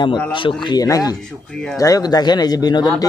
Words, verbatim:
শুকরিয়া নাকি? যাই হোক দেখেন এই যে বিনোদনটি